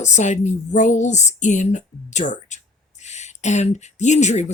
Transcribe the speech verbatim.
outside and he rolls in dirt. And the injury was